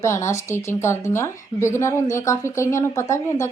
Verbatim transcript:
ਭੈਣਾਂ ਸਟਿਚਿੰਗ ਕਰਦੀਆਂ ਬਿਗਨਰ ਹੁੰਦੀਆਂ ਕਾਫੀ, ਕਈਆਂ ਨੂੰ ਪਤਾ ਵੀ ਹੁੰਦਾ